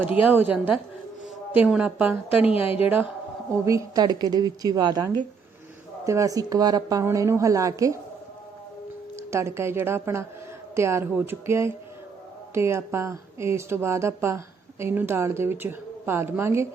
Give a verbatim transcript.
ਵਧੀਆ ਹੋ ਜਾਂਦਾ। ਤੇ ਹੁਣ ਆਪਾਂ ਧਨੀਆ ਹੈ ਜਿਹੜਾ ਉਹ ਵੀ ਤੜਕੇ ਦੇ ਵਿੱਚ ਹੀ ਪਾ ਦਾਂਗੇ। ਤੇ ਬਸ ਇੱਕ ਵਾਰ ਆਪਾਂ ਹੁਣ ਇਹਨੂੰ ਹਿਲਾ ਕੇ, ਤੜਕਾ ਹੈ ਜਿਹੜਾ ਆਪਣਾ ਤਿਆਰ ਹੋ ਚੁੱਕਿਆ ਹੈ। ਤੇ ਆਪਾਂ ਇਸ ਤੋਂ ਬਾਅਦ ਆਪਾਂ ਇਹਨੂੰ ਦਾਲ ਦੇ ਵਿੱਚ ਪਾ ਦੇਵਾਂਗੇ।